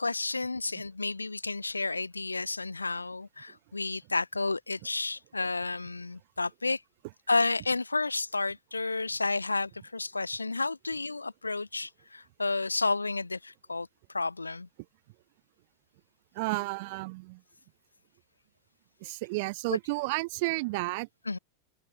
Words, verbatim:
questions and maybe we can share ideas on how we tackle each um, topic. Uh, and for starters, I have the first question. How do you approach uh, solving a difficult problem? Um, s- yeah, so to answer that,